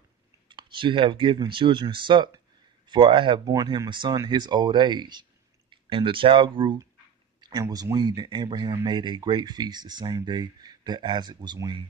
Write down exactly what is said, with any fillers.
should have given children suck, for I have borne him a son in his old age. And the child grew and was weaned, and Abraham made a great feast the same day that Isaac was weaned.